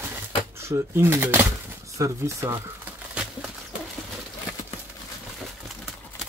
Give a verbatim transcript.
przy innych serwisach